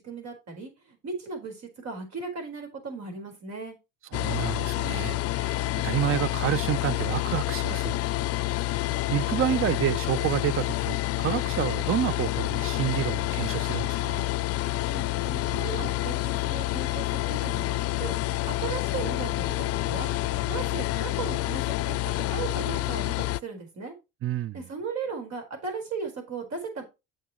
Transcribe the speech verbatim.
仕組みだったり、未知の物質が明らかになることもありますね。そうなんですね。当たり前が変わる瞬間ってワクワクします。ビッグバン以外で証拠が出たとき、科学者はどんな方法で新理論を検証するんですか？新理論を検証する検証するとしますと、新しい理論の根拠は、まず過去の観測結果と合うかどうかを比較するんですね。うん。で、その理論が新しい予測を出せた